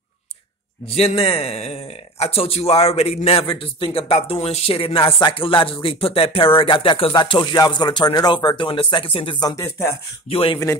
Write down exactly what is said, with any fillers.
Jenna, I told you already never to think about doing shit and not psychologically put that paragraph there because I told you I was going to turn it over doing the second sentence on this path. You ain't even